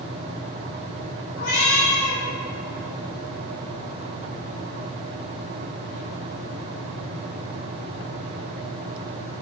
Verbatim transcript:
(no speech)